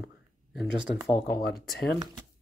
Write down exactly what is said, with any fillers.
and Justin Falk all out of ten.